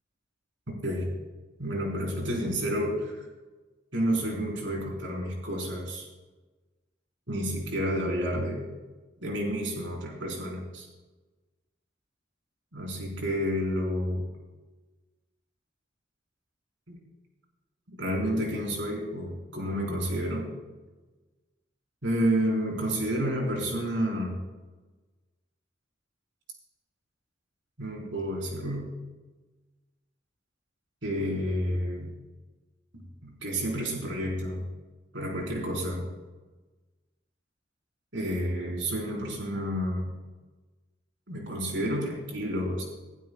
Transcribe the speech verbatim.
Ok. Bueno, para serte sincero, yo no soy mucho de contar mis cosas, ni siquiera de hablar de, de mí mismo a otras personas. Así que lo realmente quién soy o cómo me considero. Eh, me considero una persona, ¿cómo puedo decirlo? Que, que siempre se proyecta para cualquier cosa. Eh, soy una persona, me considero tranquilo,